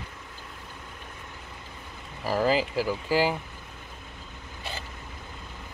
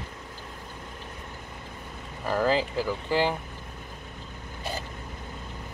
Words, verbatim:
Alright, hit OK.